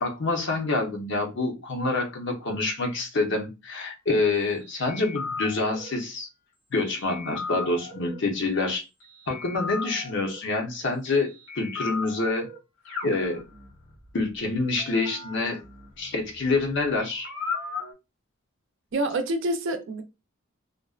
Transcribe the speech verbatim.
Aklıma sen geldin ya, bu konular hakkında konuşmak istedim. Ee, sence bu düzensiz göçmenler, daha doğrusu mülteciler hakkında ne düşünüyorsun? Yani sence kültürümüze, e, ülkenin işleyişine etkileri neler? Ya açıkçası